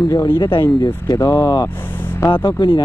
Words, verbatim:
料理入れたいんですけど、あ特に